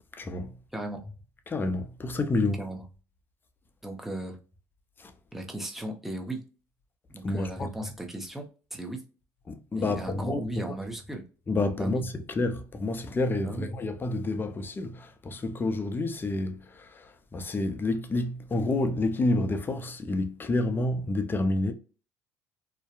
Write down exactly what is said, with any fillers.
Tu vois? Carrément, Carrément, pour cinq millions. carrément. Donc, heu, la question est oui. Donc, heu, Moi, je la crois. réponse à ta question, c'est oui Bah, et un pour grand moi oui pour en moi majuscule. bah, pour Bah moi, oui, c'est clair. Pour moi, c'est clair et bah oui. vraiment, il y a pas de débat possible parce que qu'aujourd'hui, c'est bah, c'est l'équi l'éq en gros, l'équilibre des forces, il est clairement déterminé